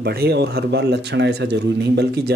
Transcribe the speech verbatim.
बढ़े और हर बार लक्षण ऐसा जरूरी नहीं, बल्कि